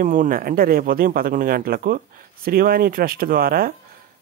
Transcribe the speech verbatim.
మూడున అంటే రేపు ఉదయం పదకొండు గంటలకు శ్రీవాణి ట్రస్ట్ ద్వారా